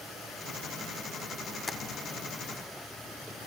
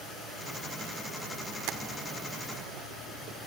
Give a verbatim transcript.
(no speech)